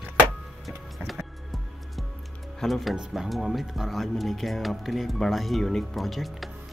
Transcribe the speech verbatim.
hello friends, मैं हूं अमित और आज मैं लेके आया हूं आपके लिए एक बड़ा ही यूनिक प्रोजेक्ट